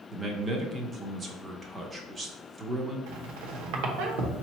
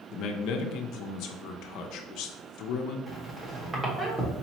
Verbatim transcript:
The magnetic influence of her touch was thrilling.